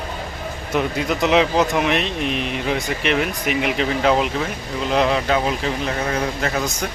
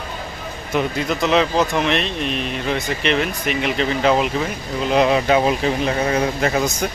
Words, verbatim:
তো দ্বিতীয় তলায় প্রথমেই রয়েছে cabin, single cabin, double cabin. এগুলো ডাবল কেবিন লেখা দেখা যাচ্ছে।